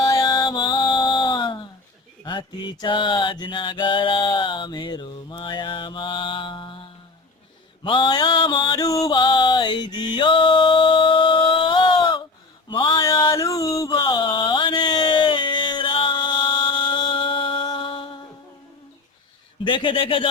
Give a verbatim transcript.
मायामा हाथीचा जना गला मेरो मायामा मायामा डुबाइदियो मायालु बनेर देखे देखे